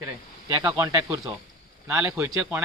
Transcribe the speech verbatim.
तेका कॉन्टॅक्ट करचो नाल्यार खंयचे कोणा